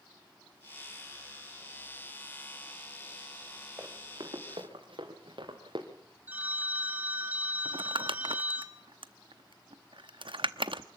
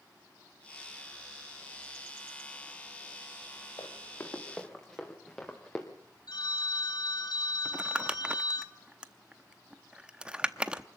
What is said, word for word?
(no speech)